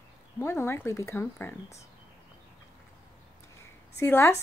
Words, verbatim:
more than likely become friends. See, last